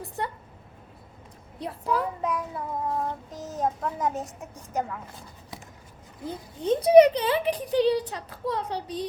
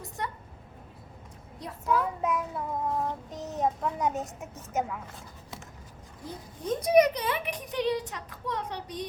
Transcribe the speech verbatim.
Ben o bir yapanlar destek istemem. İnce renk en kötü seriyi çattık bu asabi.